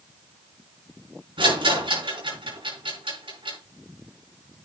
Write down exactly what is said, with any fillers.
(no speech)